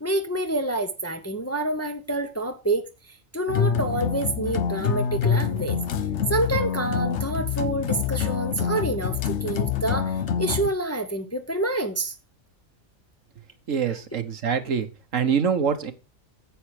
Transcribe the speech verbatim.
make me realize that environmental topics do not always need dramatic language. Sometimes calm, thoughtful discussions are enough to keep the issue alive in people's minds. Yes, exactly. And you know what's